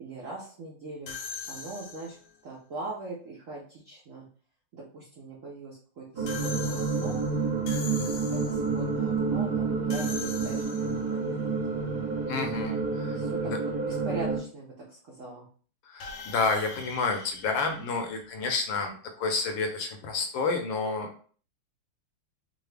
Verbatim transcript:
или раз в неделю, оно, знаешь, как-то плавает и хаотично. Допустим, у меня появилось какое-то свободное окно, это свободное окно, там, я даже не планировать. Все так вот беспорядочно, я бы так сказала. Да, я понимаю тебя. Ну и, конечно, такой совет очень простой, но